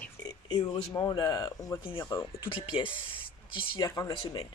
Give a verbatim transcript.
Et heureusement, là, on va finir euh, toutes les pièces d'ici la fin de la semaine.